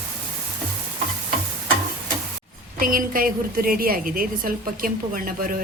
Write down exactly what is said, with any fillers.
ತೆಂಗಿನಕಾಯಿ ಹುರಿದು ರೆಡಿ ಆಗಿದೆ. ಇದು ಸ್ವಲ್ಪ ಕೆಂಪು ಬಣ್ಣ ಬರುವ